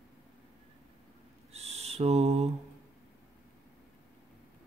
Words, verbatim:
So